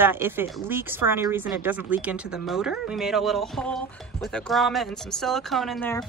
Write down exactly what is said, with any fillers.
that if it leaks for any reason, it doesn't leak into the motor. We made a little hole with a grommet and some silicone in there